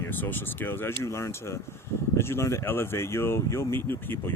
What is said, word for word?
your social skills. As you learn to, as you learn to elevate, you'll you'll meet new people.